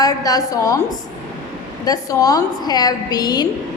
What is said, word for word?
are the songs? The songs have been